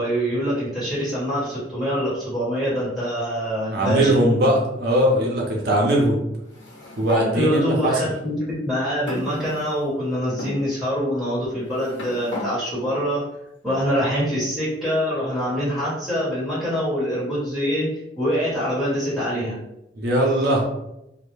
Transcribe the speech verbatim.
يقول لك انت شاري سماعه ب ستمية ولا ب سبعمية، ده انت انت عاملهم قشطه. بقى، اه يقول لك انت عاملهم. قلت وبعدين له اللي دوب حصل، اخدت نزلت معاه بالمكنه، وكنا نازلين نسهروا ونقعدوا في البلد، آه، نتعشوا بره. واحنا رايحين في السكه رحنا عاملين حادثه بالمكنه والايربودز، ايه، وقعت، عربيه داست عليها. يلا